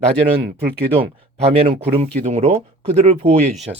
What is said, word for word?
낮에는 불기둥, 밤에는 구름기둥으로 그들을 보호해 주셨습니다.